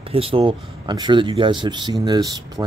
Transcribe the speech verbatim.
pistol. I'm sure that you guys have seen this plenty